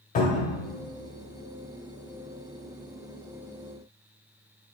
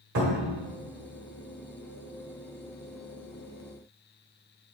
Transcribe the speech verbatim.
(no speech)